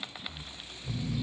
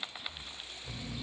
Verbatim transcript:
(no speech)